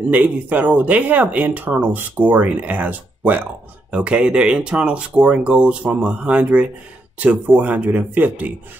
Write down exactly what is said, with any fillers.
Navy Federal, they have internal scoring as well. Okay, their internal scoring goes from one hundred to four hundred fifty.